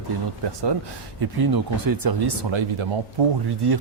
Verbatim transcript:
une autre personne. Et puis nos conseillers de service sont là évidemment pour lui dire